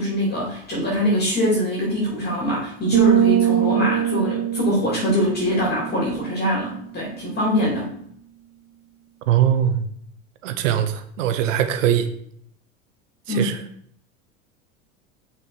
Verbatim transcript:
就是那个整个它那个靴子的那个地图上了嘛，你就是可以从罗马坐坐个火车就直接到拿破里火车站了，对，挺方便的。哦，啊，这样子，那我觉得还可以。其嗯。实。